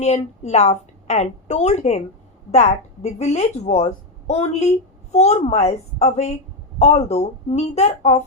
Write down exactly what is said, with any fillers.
Onion laughed and told him that the village was only four miles away, although neither of